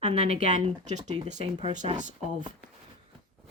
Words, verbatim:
And then again, just do the same process of